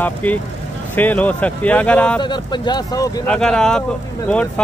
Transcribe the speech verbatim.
आपकी सेल हो सकती है। अगर आप अगर आप गोड